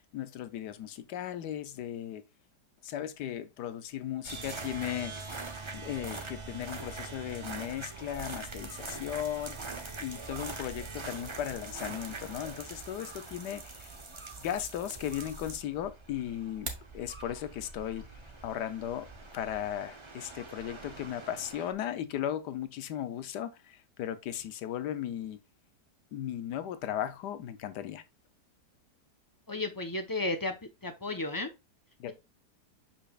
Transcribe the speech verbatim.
nuestros videos musicales, de... Sabes que producir música tiene eh, que tener un proceso de mezcla, masterización y todo un proyecto también para el lanzamiento, ¿no? Entonces todo esto tiene gastos que vienen consigo y es por eso que estoy ahorrando para este proyecto que me apasiona y que lo hago con muchísimo gusto, pero que si se vuelve mi, mi nuevo trabajo, me encantaría. Oye, pues yo te, te, te apoyo, ¿eh? Yep.